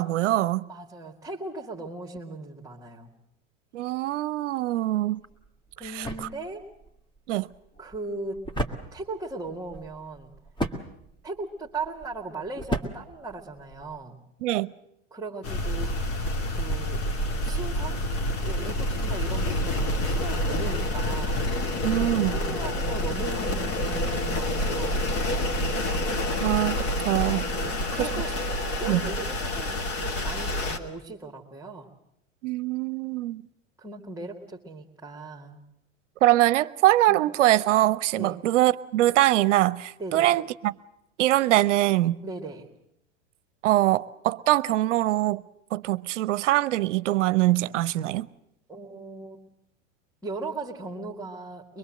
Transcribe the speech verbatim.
고요. 맞아요. 태국에서 넘어오시는 분들도 많아요. 음, 근데 네. 그 태국에서 넘어오면 태국도 다른 나라고 말레이시아도 다른 나라잖아요. 네. 그래가지고 그 신상, 외국 신상 이런 게 좀 어려우니까 음, 태국에서 넘어오는 게 아, 저, 태국 그, 사람들이 많이 넘어오시더라고요. 음. 그만큼 매력적이니까. 그러면은 쿠알라룸푸르에서 혹시 막 네, 르, 르당이나 네네, 뿌렌디나 이런 데는 네네. 어, 어떤 경로로 보통 주로 사람들이 이동하는지 아시나요? 어, 여러 가지 경로가